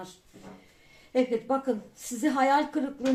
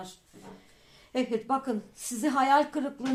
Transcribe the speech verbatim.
Evet bakın sizi hayal kırıklığına